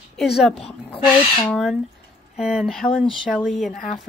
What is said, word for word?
is a koi pond, and Helen Shelley in Africa.